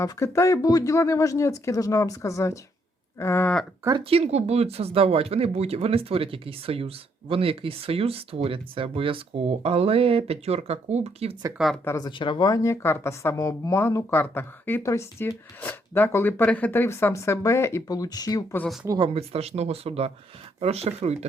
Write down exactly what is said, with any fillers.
А в Китае будут дела неважнецькі, должна вам сказати. Картинку будуть создавати, вони, будуть, вони створять якийсь союз. Вони якийсь союз створять, це обов'язково. Але п'ятерка кубків – це карта розчарування, карта самообману, карта хитрості. Да, коли перехитрив сам себе і отримав по заслугам від страшного суда. Розшифруйте.